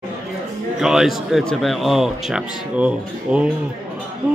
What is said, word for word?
Guys, it's about, oh chaps, oh, oh.